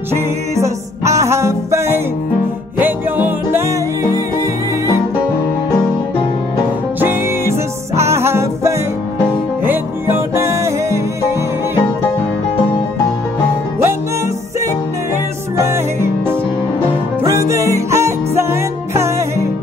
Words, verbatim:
Jesus, I have faith in your name. Jesus, I have faith in your name. When the sickness reigns through the aches and pain,